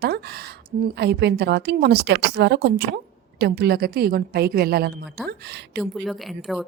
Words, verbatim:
అయిపోయిన తర్వాత ఇంక మన స్టెప్స్ ద్వారా కొంచెం టెంపుల్లోకి అయితే ఇగోండి పైకి వెళ్ళాలన్నమాట. టెంపుల్లోకి ఎంటర్ అవుతాం.